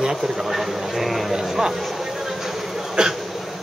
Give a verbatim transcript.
に合ってるか分かりませんので、まあ